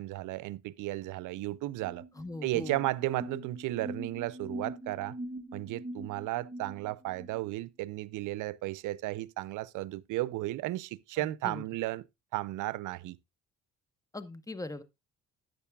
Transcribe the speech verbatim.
झालं, एन-पी-टी-एल झालं, YouTube झालं. हो, तर याच्या हो. माध्यमातून तुमची लर्निंगला सुरुवात करा. म्हणजे तुम्हाला चांगला फायदा होईल. त्यांनी दिलेल्या पैशाचाही चांगला सदुपयोग होईल आणि शिक्षण अगदी बरोबर. थांबलं थांबणार नाही. अगदी बरोबर.